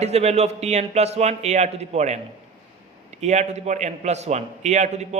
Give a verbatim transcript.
is the value of Tn plus one, A r to the power n. A r to the power n plus one. A r to the power